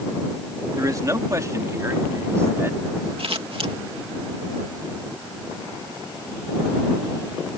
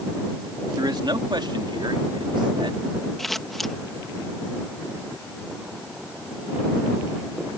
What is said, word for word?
There is no question here, he said.